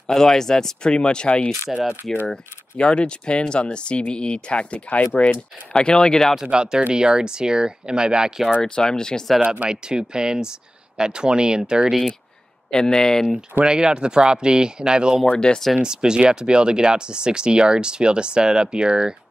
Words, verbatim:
Otherwise, that's pretty much how you set up your yardage pins on the C B E Tactic Hybrid. I can only get out to about thirty yards here in my backyard, so I'm just gonna set up my two pins at twenty and thirty. And then when I get out to the property and I have a little more distance, because you have to be able to get out to sixty yards to be able to set up your